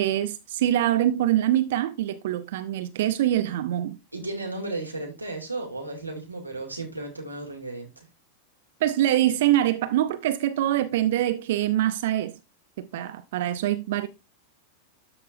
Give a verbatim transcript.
Es si la abren por la mitad y le colocan el queso y el jamón. ¿Y tiene nombre diferente eso o es lo mismo pero simplemente con otro ingrediente? Pues le dicen arepa, no, porque es que todo depende de qué masa es, que para, para eso hay varios